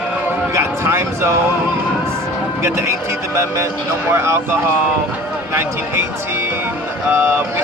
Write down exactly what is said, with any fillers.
We got time zones. We got the eighteenth Amendment, no more alcohol. nineteen eighteen. Uh, we